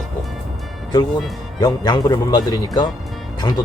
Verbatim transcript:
결국은 양, 양분을 못 만들으니까 당도